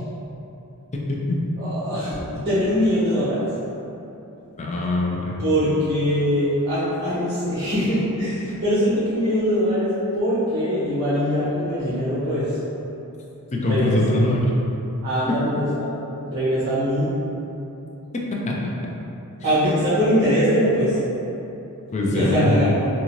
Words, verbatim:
Oh, tener un millón de dólares. Porque, ay, ay, no sé, pero siento que un millón de dólares porque igual y ya con el dinero, pues, Si compras otra regres, novia. ándale, o sea, regresa a mí, aunque sea con interés, pero pues, Pues que sea ya. real.